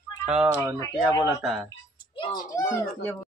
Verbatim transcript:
हाँ नतिया बोलता।